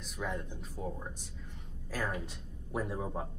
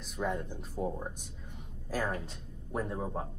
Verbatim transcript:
rather than forwards. And when the robot